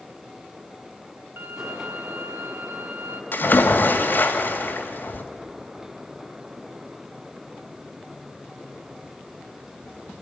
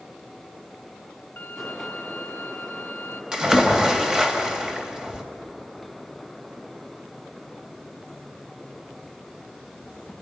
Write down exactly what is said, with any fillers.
(no speech)